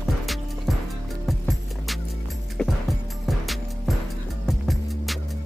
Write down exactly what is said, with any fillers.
(no speech)